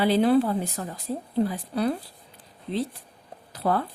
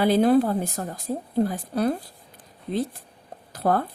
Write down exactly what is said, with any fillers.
Les nombres, mais sans leur signe, il me reste onze, huit, trois,